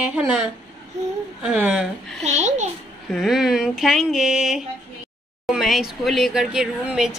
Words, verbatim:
है ना? खाएंगे। हम्म खाएंगे। तो मैं इसको लेकर के रूम में